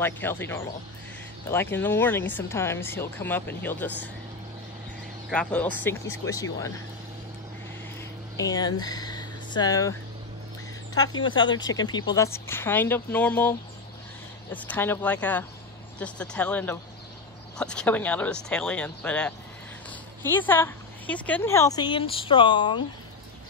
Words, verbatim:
like healthy normal. But like in the morning, sometimes he'll come up and he'll just drop a little stinky squishy one. And so talking with other chicken people, that's kind of normal. It's kind of like a just the tail end of what's coming out of his tail end. But uh, he's uh, he's good and healthy and strong.